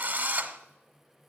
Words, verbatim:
(no speech)